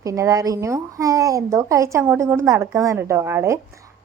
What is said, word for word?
പിന്നെ ഇതാ റിനു എന്തോ കഴിച്ച് അങ്ങോട്ടും ഇങ്ങോട്ടും നടക്കുന്നുണ്ട് കേട്ടോ ആള്.